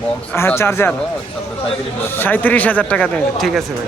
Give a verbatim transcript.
হ্যাঁ চার্জার সাঁত্রিশ হাজার টাকা দেবেন। ঠিক আছে ভাই।